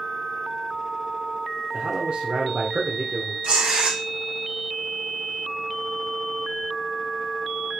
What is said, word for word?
The hollow was surrounded by perpendicular...